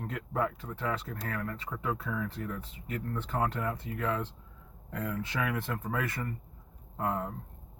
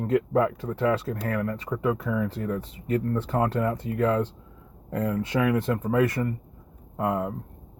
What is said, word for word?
and get back to the task at hand, and that's cryptocurrency. That's getting this content out to you guys and sharing this information. Um,